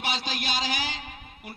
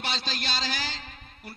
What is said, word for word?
पास तैयार हैं।